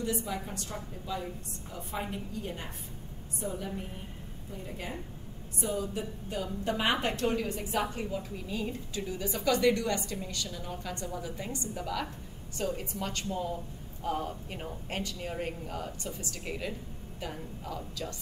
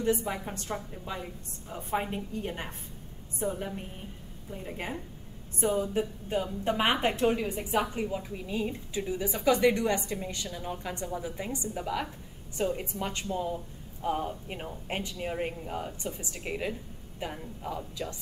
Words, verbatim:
this by construct by uh, finding E and F. So let me play it again. So the, the, the math I told you is exactly what we need to do this. Of course, they do estimation and all kinds of other things in the back. So it's much more, uh, you know, engineering uh, sophisticated than uh, just